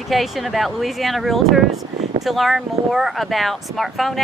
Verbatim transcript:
Education about Louisiana Realtors to learn more about smartphone